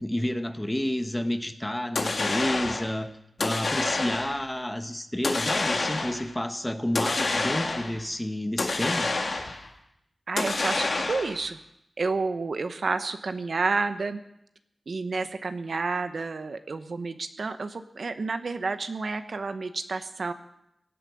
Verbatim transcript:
e ver a natureza, meditar na natureza, ah, apreciar as estrelas, algo assim que você faça como hábito dentro desse desse tema? Ah, eu faço tudo isso. Eu eu faço caminhada, e nessa caminhada eu vou meditando eu vou eh, na verdade não é aquela meditação